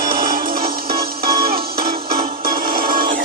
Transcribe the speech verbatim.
(no speech)